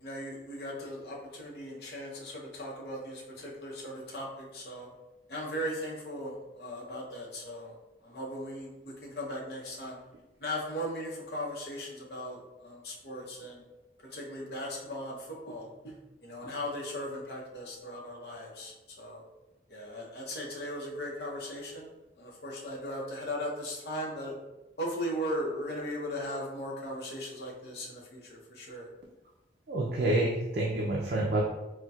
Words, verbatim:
you know, we got the opportunity and chance to sort of talk about these particular sort of topics. So I'm very thankful uh, about that. So I'm hoping we, we can come back next time and have more meaningful conversations about um, sports, and particularly basketball and football, you know, and how they sort of impacted us throughout our lives. So yeah, I'd say today was a great conversation. Unfortunately, I do have to head out at this time, but hopefully we're, we're going to be able to have more conversations like this in the future for sure. Okay, thank you, my friend. Bye.